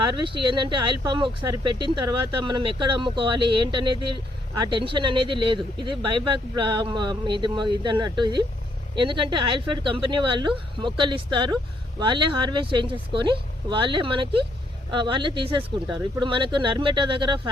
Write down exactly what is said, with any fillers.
Harvest ఏంటంటే oil palm ఒకసారి పెట్టిన తర్వాత మనం ఎక్కడ అమ్ముకోవాలి ఏంటనేది ఆ టెన్షన్ అనేది లేదు. ఇది బైబ్యాక్ ఇది ఇది అన్నట్టు ఇది. ఎందుకంటే ఆయిల్ ఫెడ్ కంపెనీ వాళ్ళు మొక్కలు ఇస్తారు, వాళ్ళే హార్వెస్ట్ చేయించేసుకొని వాళ్ళే మనకి వాళ్ళే తీసేసుకుంటారు. ఇప్పుడు మనకు నర్మేట దగ్గర